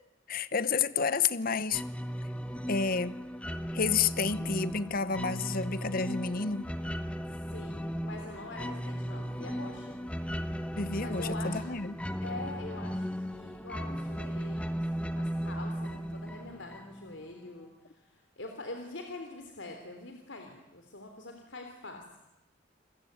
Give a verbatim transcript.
Eu não sei se tu era assim, mais é, resistente e brincava mais dessas brincadeiras de menino. Sim, mas eu não era resistente, não. Eu vivia roxa. Vivia Mas roxa eu toda acho, hora. é, eu acho igual você também. As calças, toda remendada no joelho. Eu, fa- eu vivia caindo de bicicleta, eu vivo caindo. Eu sou uma pessoa que cai fácil.